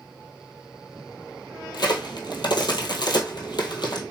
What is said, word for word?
(no speech)